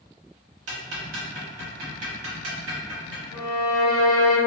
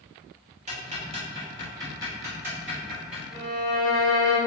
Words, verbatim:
(no speech)